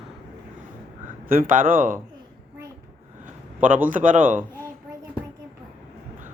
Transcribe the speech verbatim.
তুমি পারো? পড়া বলতে পারো?